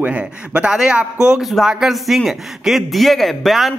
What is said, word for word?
हुए हैं। बता दें आपको कि सुधाकर सिंह के दिए गए बयान